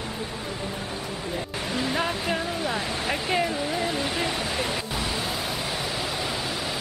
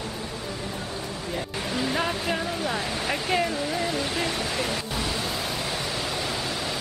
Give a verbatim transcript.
I'm not gonna lie, I get a little bit